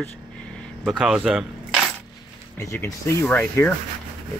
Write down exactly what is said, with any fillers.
because uh, as you can see right here,